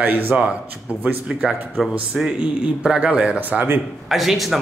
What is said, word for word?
Mas, ó, tipo, vou explicar aqui pra você e, e pra galera, sabe? A gente na